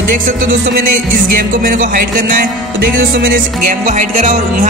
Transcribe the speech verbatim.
देख सकते हो दोस्तों मैंने इस गेम को मेरे को हाइड करना है। तो देखिए दोस्तों मैंने इस गेम को हाइड करा और यहाँ